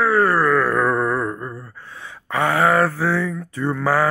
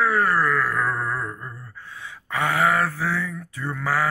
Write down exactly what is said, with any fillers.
I think to myself,